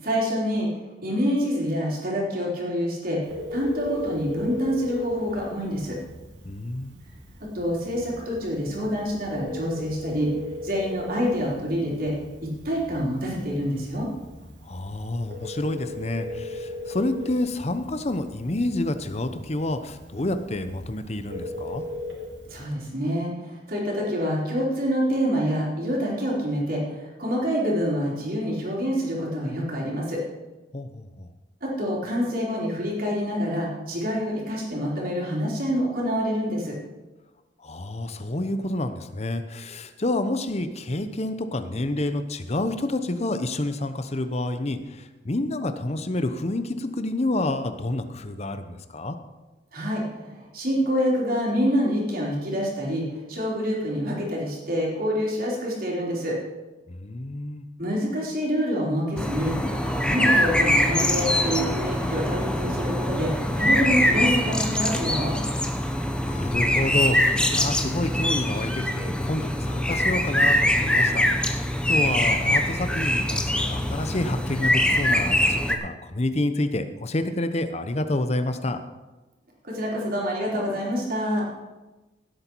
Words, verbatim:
最初にイメージ図や下書きを共有して担当ごとに分担する方法が多いんです。うん、あと制作途中で相談しながら調整したり、全員のアイデアを取り入れて一体感を持たせているんですよ。ああ、面白いですね。それって参加者のイメージが違うときはどうやってまとめているんですか？そうですね。そういった時は共通のテーマや色だけを決めて、細かい部分は自由に表現することがよくあります。ほうほうほう。あと完成後に振り返りながら違いを生かしてまとめる話し合いも行われるんです。ああ、そういうことなんですね。じゃあもし経験とか年齢の違う人たちが一緒に参加する場合に、みんなが楽しめる雰囲気作りにはどんな工夫があるんですか？はい。進行役がみんなの意見を引き出したり、小グループに分けたりして交流しやすくしているんです。うーん。難しいルールを設けずに、家族を話しやすい雰囲気を提供することで、会話の広がりがしますよ。なるほど。あー、すごい興味が湧いてきて、今度参加しようかなと思いました。今日はアート作品に関する新しい発見ができそうな場所とかコミュニティについて教えてくれてありがとうございました。こちらこそどうもありがとうございました。